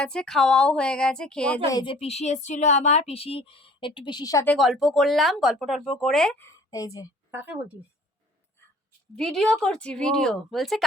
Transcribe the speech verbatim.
আছে, খাওয়াও হয়ে গেছে। খেয়ে দিয়ে এই যে পিসি এসেছিল আমার, পিসি একটু পিসির সাথে গল্প করলাম, গল্প টল্প করে এই যে কাকে বলছিস ভিডিও করছি, ভিডিও বলছে